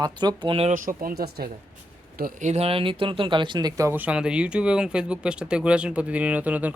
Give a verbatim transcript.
মাত্র পনেরোশো পঞ্চাশ টাকা। তো এই ধরনের নিত্য নতুন কালেকশন দেখতে অবশ্যই আমাদের ইউটিউব এবং ফেসবুক পেজটাতে ঘুরে আসুন। প্রতিদিনই নতুন নতুন